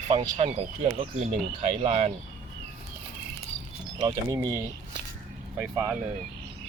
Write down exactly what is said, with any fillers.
ฟังก์ชันของเครื่องก็คือหนึ่งไขลานเราจะไม่มีไฟฟ้าเลย